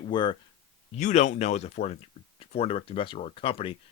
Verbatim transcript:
where you don't know as a foreign foreign direct investor or a company